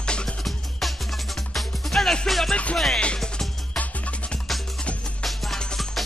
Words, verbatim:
And let's see a big play.